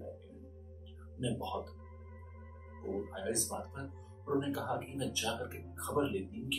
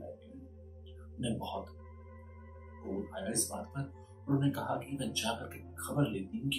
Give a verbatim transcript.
उन्हें बहुत क्रोध आया इस बात पर और उन्होंने कहा कि मैं जाकर के खबर लेती हूँ कि